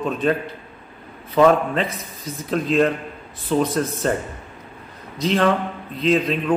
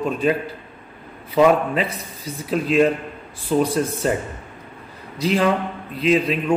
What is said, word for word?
Project for next physical year sources set. जी हाँ, ये ring road